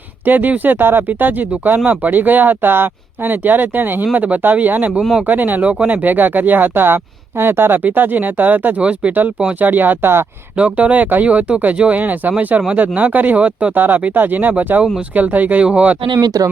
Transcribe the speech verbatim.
તે દિવસે તારા પિતાજી દુકાનમાં પડી ગયા હતા અને ત્યારે તેણે હિંમત બતાવી અને બૂમો કરીને લોકોને ભેગા કર્યા હતા અને તારા પિતાજીને તરત જ હોસ્પિટલ પહોંચાડ્યા હતા. ડૉક્ટરોએ કહ્યું હતું કે જો એણે સમયસર મદદ ન કરી હોત તો તારા પિતાજીને બચાવવું મુશ્કેલ થઈ ગયું હોત. અને મિત્રો